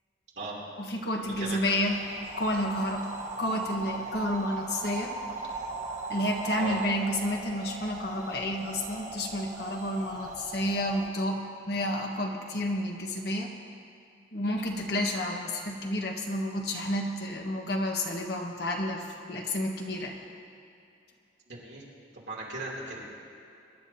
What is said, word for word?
آه، وفي قوة وكمان الجاذبية، القوة الكهرباء، قوة الكهرومغناطيسية اللي هي بتعمل بين الجسيمات المشحونة كهربائيا أصلا، تشمل الكهرباء والمغناطيسية والضوء، وهي أقوى بكتير من الجاذبية، وممكن تتلاشى على مسافات كبيرة بسبب وجود شحنات موجبة وسالبة متعادلة في الأجسام الكبيرة. جميل. طب معنى كده ان